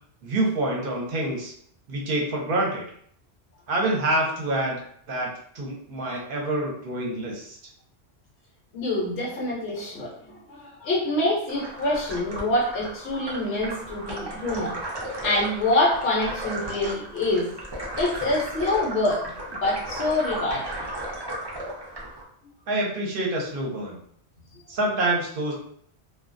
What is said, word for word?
viewpoint on things we take for granted. I will have to add that to my ever growing list. You definitely should. It makes you question what it truly means to be human and what connection really is. It's a slow burn, but so rewarding. I appreciate a slow burn. Sometimes those